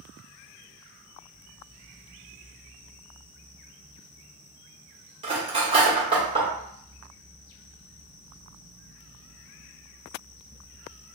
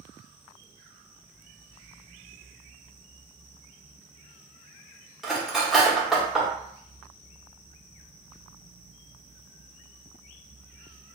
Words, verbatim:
(no speech)